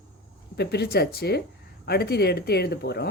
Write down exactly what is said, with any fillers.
இப்போ பிரிச்சாச்சு. அடுத்து இதை எடுத்து எழுத போகிறோம்.